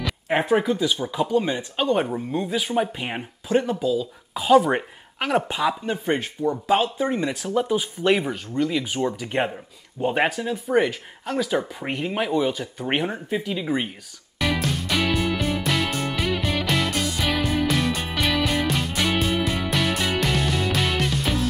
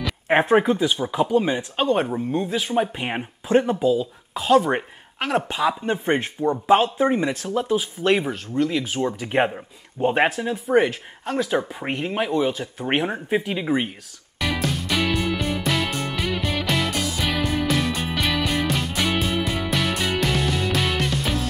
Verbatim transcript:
After I cook this for a couple of minutes, I'll go ahead and remove this from my pan, put it in the bowl, cover it. I'm going to pop it in the fridge for about thirty minutes to let those flavors really absorb together. While that's in the fridge, I'm going to start preheating my oil to three hundred fifty degrees.